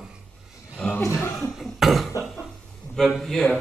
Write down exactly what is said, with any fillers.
Um, but yeah,